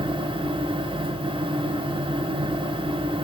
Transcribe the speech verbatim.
(no speech)